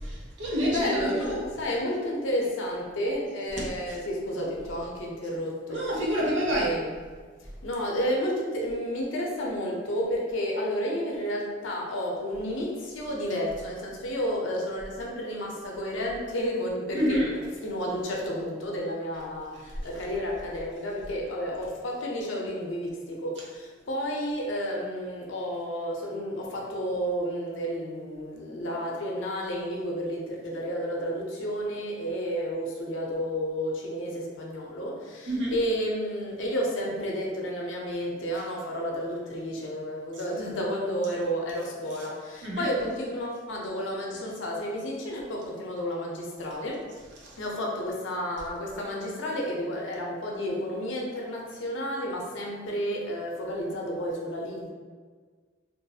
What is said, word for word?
Tu invece? Bello, sai, molto interessante. Eh, sì, scusati, ti ho anche interrotto. No, figurati, vai vai. Eh, no, è molto inte- mi interessa molto perché allora io in realtà ho un inizio diverso, nel senso io eh, sono sempre rimasta coerente con, perché Mhm. fino ad un certo punto della mia eh, carriera accademica, perché vabbè, ho fatto il liceo linguistico, poi ehm, ho, son- ho fatto mm, il- la triennale in lingue per l'interpretariato e la traduzione e ho studiato cinese e spagnolo. Mhm. E, e io ho sempre detto nella mia mente, ah no, farò la traduttrice, da da quando ero, ero a scuola. Poi ho Mhm. continuato con la magistrale, sono stata sei mesi in Cina e poi ho continuato con la magistrale. E ho fatto questa, questa magistrale che rigu- era un po' di economia internazionale, ma sempre eh, focalizzato poi sulla lingua